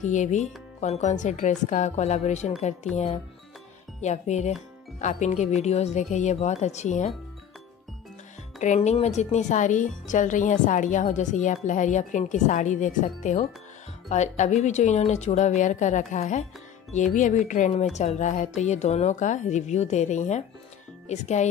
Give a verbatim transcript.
कि ये भी कौन कौन से ड्रेस का कोलैबोरेशन करती हैं, या फिर आप इनके वीडियोस देखें, ये बहुत अच्छी हैं। ट्रेंडिंग में जितनी सारी चल रही हैं साड़ियाँ हो, जैसे ये आप लहरिया प्रिंट की साड़ी देख सकते हो, और अभी भी जो इन्होंने चूड़ा वेयर कर रखा है ये भी अभी ट्रेंड में चल रहा है, तो ये दोनों का रिव्यू दे रही हैं। इसका